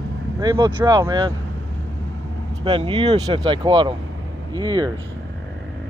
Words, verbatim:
Rainbow trout, man. It's been years since I caught them. Years.